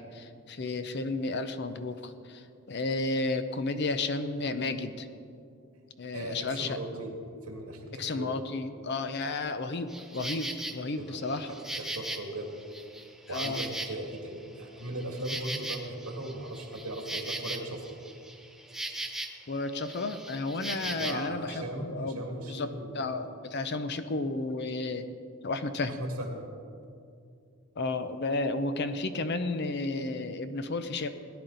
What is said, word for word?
في فيلم ألف مبروك. آه كوميديا هشام ماجد، آه أشغال اكس شقة، مراتي، الفيلم الاخير كان إكس حلو جدا. مراتي. اه يا رهيب رهيب رهيب بصراحة. كانت تحفه بجد. اه وعندك آه، من الافلام برضه اللي انا بحبها ومعرفش حد يعرفها ولا لأ، ورقه شفره. وشفرة، آه وانا يعني انا بتاع بحب هشام آه، هشام بالظبط وشيكو بتاع بتاع هشام وشيكو و- واحمد فهمي. واحمد فهمي. اه بقى- وكان في كمان آه، ابن فول الفيشاوي.